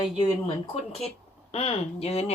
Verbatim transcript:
ยืนเหมือนคุ้นคิดอืมยืน